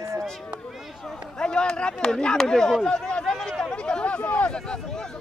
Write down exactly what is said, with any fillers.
¡Ve, Joel, rápido! ¡Peligro de gol!